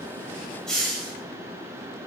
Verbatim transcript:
(no speech)